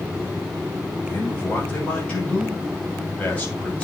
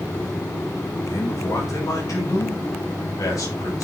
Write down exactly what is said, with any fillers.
Une fois que my jubu, best